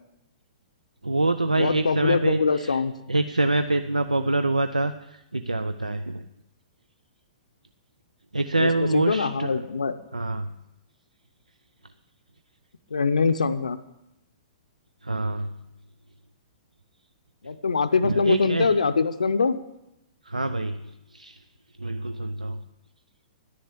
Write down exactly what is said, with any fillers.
वो तो भाई बहुत एक समय पॉपुलर पे, पॉपुलर सॉन्ग। एक समय पे इतना पॉपुलर हुआ था कि क्या होता है, एक समय डेस्पासिटो ना, मोस्ट। हाँ, हाँ। ट्रेंडिंग सॉन्ग था। हाँ। यार तुम आतिफ असलम को एक सुनते हो क्या, ऐस- आतिफ असलम को? हाँ भाई, बिल्कुल सुनता हूँ।